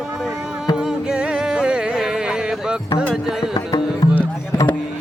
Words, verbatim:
भक्तजन